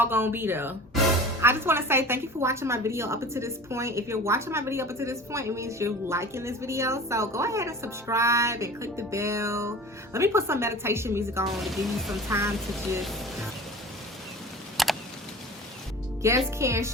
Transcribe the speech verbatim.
gonna be there. I just want to say thank you for watching my video up until this point. If you're watching my video up until this point, it means you're liking this video. So go ahead and subscribe and click the bell. Let me put some meditation music on to give you some time to just guess can